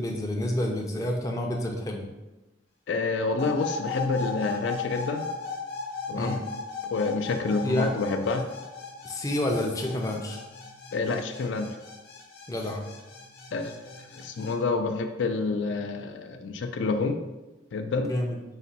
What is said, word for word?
بيتزا بالنسبة للبيتزا ايه أكتر نوع بيتزا بتحبه؟ أه والله بص، بحب الرانش جدا. تمام. مم. ومشاكل اللحوم برضه هي بحبها. سي ولا التشيكن رانش؟ أه لا، الشيكن رانش. جدع. أه اسمه ده، وبحب ال- آه، مشاكل اللحوم جدا. جامد.